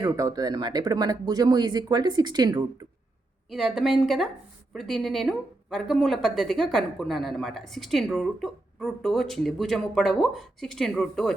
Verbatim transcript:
Route అవుతుంది అనమాట. ఇప్పుడు మనకు భుజము is equal to sixteen root two. ఇది అర్థమైంది కదా. ఇప్పుడు దీన్ని నేను వర్గమూల పద్ధతిగా కనుక్కున్నాను అనమాట. సిక్స్టీన్ రూట్ రూట్ టూ వచ్చింది. భుజము పొడవు సిక్స్టీన్ రూట్ టూ